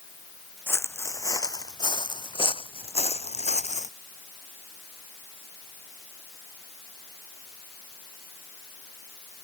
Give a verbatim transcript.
(no speech)